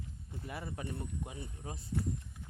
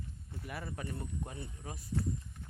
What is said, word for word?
Naglaran pa ni mo kuan Ros.